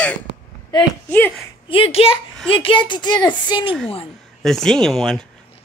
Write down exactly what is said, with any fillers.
You you get you get to do the singing one. The singing one?